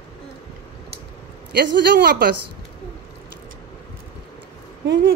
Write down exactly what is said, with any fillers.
Ya sudah ngapas.